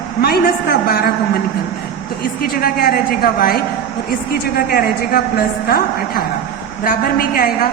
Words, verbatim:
minus का बारह common निकलता है, तो इसकी जगह क्या रह जाएगा y और इसकी जगह क्या रह जाएगा प्लस का अठारह, बराबर में क्या आएगा